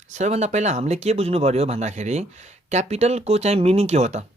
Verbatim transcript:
सबैभन्दा पहिला हामीले के बुझ्नु पर्यो भन्दाखेरि क्यापिटलको चाहिँ मिनिङ के हो त?